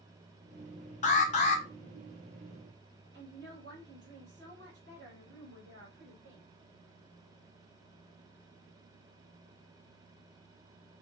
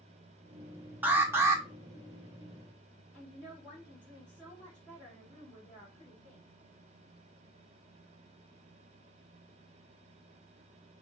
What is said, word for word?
And you know one can dream so much better in a room where there are pretty things.